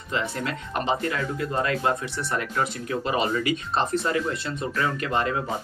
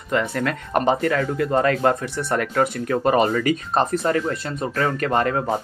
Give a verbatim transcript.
तो ऐसे में अंबाती रायडू के द्वारा एक बार फिर से सेलेक्टर्स जिनके ऊपर ऑलरेडी काफ़ी सारे क्वेश्चन उठ रहे हैं उनके बारे में बात